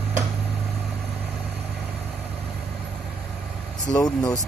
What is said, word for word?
Slowed nose